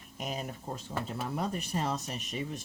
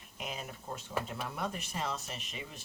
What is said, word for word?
And of course going to my mother's house, and she was